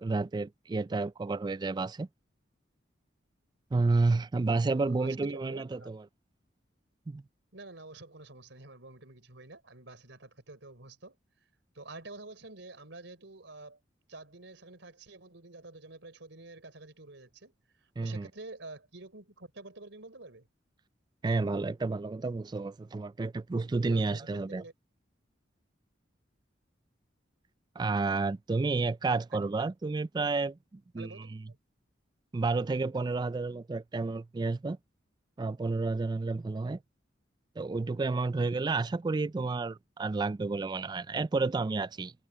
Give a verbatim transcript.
রাতের ইয়েটা কভার হয়ে যায় বাসে। আহ, বাসে আবার বমি টমি হয় না তো তোমার? না না না, ওসব কোনো সমস্যা নেই, আমার বমি টমি কিছু হয় না, আমি বাসে যাতায়াত করতে হতে অভ্যস্ত। তো আরেকটা কথা বলছিলাম যে আমরা যেহেতু আহ, চার দিনের সেখানে থাকছি এবং দুদিন যাতায়াত হচ্ছে, আমাদের প্রায় ছ দিনের কাছাকাছি ট্যুর হয়ে যাচ্ছে। তো হুম হুম। সেক্ষেত্রে আহ, কিরকম কি খরচা পড়তে পারে তুমি বলতে পারবে? হ্যাঁ, ভালো একটা ভালো কথা বলছো অবশ্য, তোমার তো একটা প্রস্তুতি নিয়ে যেমন আসতে ধরো হবে। একটা আর তুমি এক কাজ হ্যাঁ, করবা, তুমি প্রায় তাহলে বলো তুমি। উম, বারো থেকে পনেরো হাজারের মতো একটা অ্যামাউন্ট নিয়ে আসবা। আহ, পনেরো হাজার আনলে ভালো হয়। তো ওইটুকু অ্যামাউন্ট হয়ে গেলে আশা করি তোমার আর লাগবে বলে মনে হয় না, এরপরে তো আমি আছি।